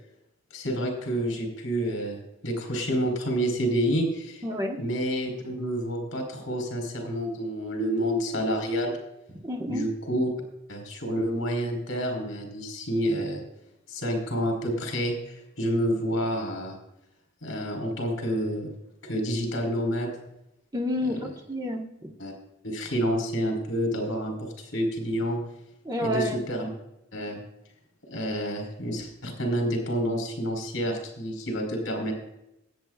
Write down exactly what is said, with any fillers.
C'est vrai que j'ai pu, heu, décrocher mon premier C D I, Ouais. mais je me vois pas trop sincèrement dans le monde salarial. Mmh mh. Du coup, heu, sur le moyen terme, heu, d'ici, heu, cinq ans à peu près, je me vois, heu, en tant que que digital nomade, Mmh, OK. heu, de freelancer un peu, d'avoir un portefeuille client et de se Ouais. permettre, heu heu, une certaine indépendance financière qui qui va te permettre